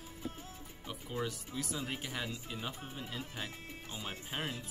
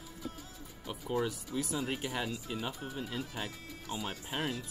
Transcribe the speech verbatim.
Of course, Luis Enrique had enough of an impact on my parents